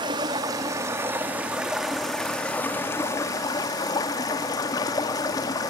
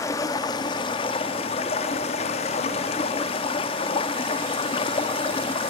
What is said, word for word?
(no speech)